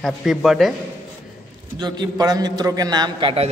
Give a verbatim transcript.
happy birthday, जो कि परम मित्रों के नाम काटा